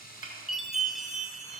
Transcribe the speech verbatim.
(no speech)